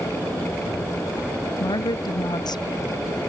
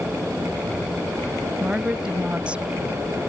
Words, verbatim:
Margaret did not.